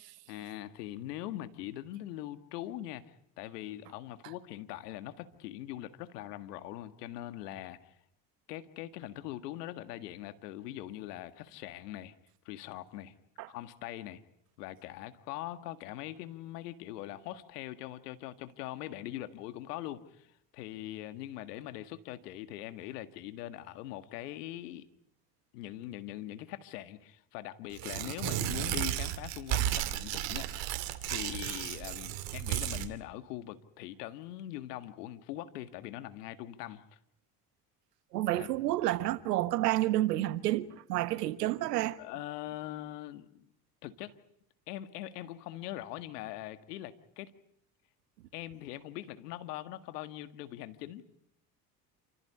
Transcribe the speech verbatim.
À, thì nếu mà chỉ tính tới lưu trú nha, tại vì ở ngoài Phú Quốc hiện tại là nó phát triển du lịch rất là rầm rộ luôn, cho nên là các cái cái hình thức lưu trú nó rất là đa dạng, là từ ví dụ như là khách sạn này, resort này, homestay này, và cả có có cả mấy cái mấy cái kiểu gọi là hostel cho cho cho cho cho mấy bạn đi du lịch bụi cũng có luôn. Thì nhưng mà để mà đề xuất cho chị thì em nghĩ là chị nên ở một cái những những những những cái khách sạn, và đặc biệt là nếu mà chị muốn đi khám phá xung quanh các quận huyện á, thì ừm, em nghĩ là mình nên ở khu vực thị trấn Dương Đông của Phú Quốc đi, tại vì nó nằm ngay trung tâm. Ủa vậy Phú Quốc là nó gồm có bao nhiêu đơn vị hành chính ngoài cái thị trấn đó ra? Ờ, thực chất em em em cũng không nhớ rõ, nhưng mà ý là cái em thì em không biết là nó có bao nó có bao nhiêu đơn vị hành chính.